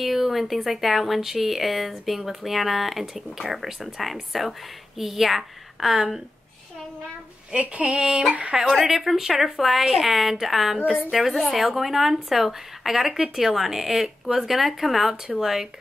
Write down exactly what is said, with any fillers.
you and things like that when she is being with Leanna and taking care of her sometimes. So yeah, um, it came, I ordered it from Shutterfly, and um, this, there was a sale going on, so I got a good deal on it. It was gonna come out to like